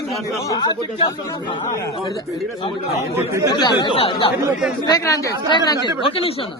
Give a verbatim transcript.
ఒక నిమిషం